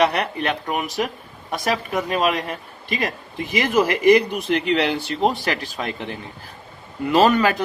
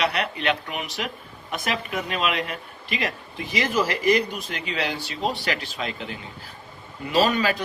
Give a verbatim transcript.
क्या है, electrons accept करने वाले हैं, ठीक है। तो ये जो है एक दूसरे की वैलेंसी को सेटिस्फाई करेंगे। Non metal